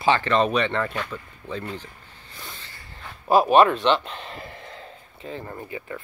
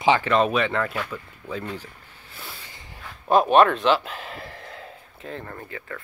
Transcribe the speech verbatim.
pocket all wet. Now I can't put play music. Well, water's up. Okay, let me get there